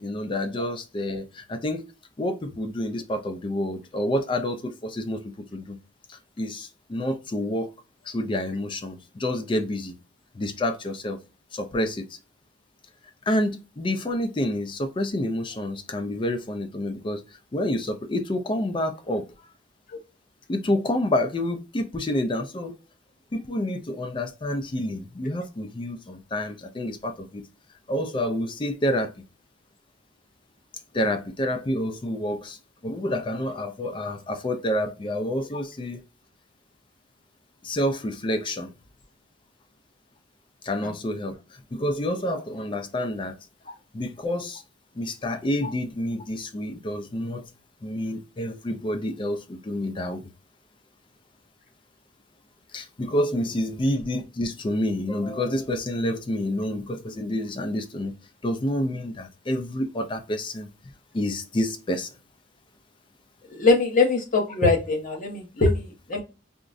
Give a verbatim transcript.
you know, that just uh, I think what people do in this part of the world, or what adulthood forces most people to do, is not to walk through their emotions. Just get busy, distract yourself, suppress it. And the funny thing is, suppressing emotions can be very funny to me, because when you suppress, it will come back up. It will come back. You will keep pushing it down. So people need to understand healing. You have to heal sometimes. I think it's part of it. Also, I will say therapy. Therapy. Therapy also works. For people that cannot afford uh, afford therapy, I will also say self-reflection can also help, because you also have to understand that because Mister A did me this way does not mean everybody else will do me that way. Because Missus B did this to me, you know, because this person left me alone, because person did this and this to me, does not mean that every other person is this person. Let me let me stop you right there now. Let me let me let me